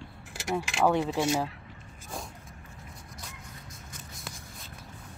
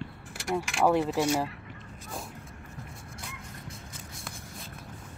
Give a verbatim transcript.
Eh, I'll leave it in there.